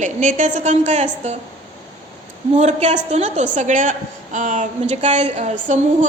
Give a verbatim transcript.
नेत्याचं काम काय असतं? म्होरक्या असतो ना तो, सगळ्या म्हणजे काय समूह